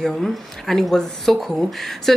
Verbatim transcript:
and it was so cool. So